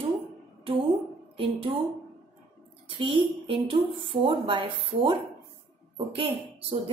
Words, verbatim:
two into three into four by four. Okay, so this